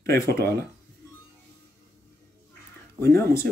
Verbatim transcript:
Tay photo ala. Onya muso